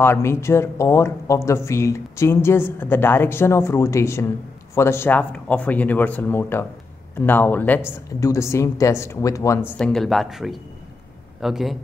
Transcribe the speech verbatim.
armature or of the field changes the direction of rotation for the shaft of a universal motor. Now let's do the same test with one single battery. Okay.